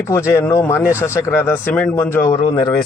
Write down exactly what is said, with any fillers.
ಪೂಜೆಯನ್ನು ಮಾನ್ಯ ಶಾಸಕರಾದ ಸಿಮೆಂಟ್ ಮಂಜು ಅವರು ನೆರವೇರಿಸಿದರು.